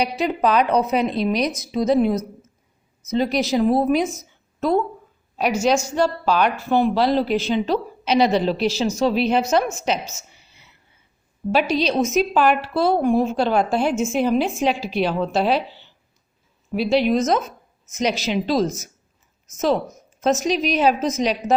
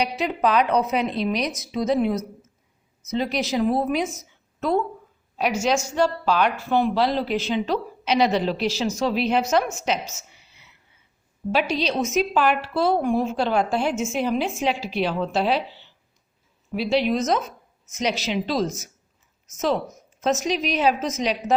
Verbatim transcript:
selected part of an image to the new location. Move means to adjust the part from one location to another location. So we have some steps. But ये उसी part को move करवाता है जिसे हमने select किया होता है with the use of selection tools. So firstly we have to select the